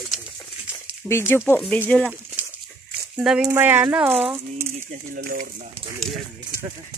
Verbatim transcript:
Video po, video lang. Ang daming mayana, oh. Hingit niya sila Lorna.